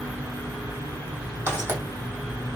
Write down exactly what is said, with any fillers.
(no speech)